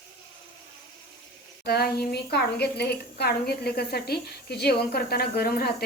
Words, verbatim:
आता ही मी काढून घेतले. हे काढून घेतले कशासाठी की जेवण करताना गरम राहते